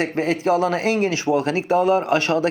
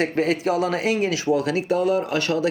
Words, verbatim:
ve etki alanı en geniş volkanik dağlar aşağıdaki